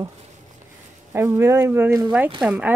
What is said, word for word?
I really, really like them. I